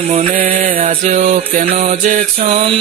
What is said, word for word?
মনে আজও কেন যে ছন্দ